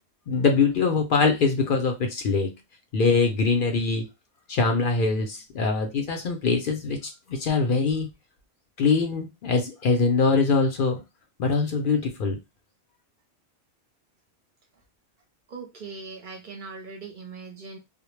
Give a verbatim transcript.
The beauty of Bhopal is because of its lake, lake greenery, Shamla Hills. Uh, these are some places which which are very clean as as Indore is also, but also beautiful. Okay, I can already imagine